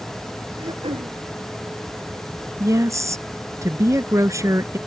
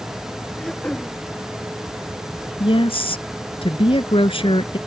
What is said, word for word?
Yes, to be a grocer